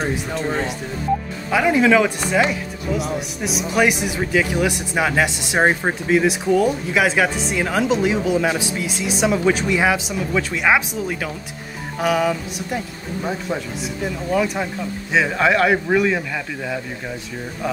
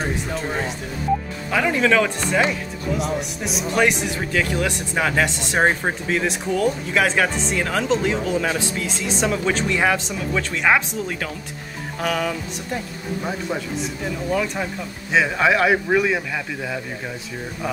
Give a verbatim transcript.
worries, no worries, dude. I don't even know what to say to close this. This place is ridiculous. It's not necessary for it to be this cool. You guys got to see an unbelievable amount of species, some of which we have, some of which we absolutely don't. Um, so thank you. My pleasure, dude. It's been a long time coming. Yeah, I, I really am happy to have you guys here. Uh,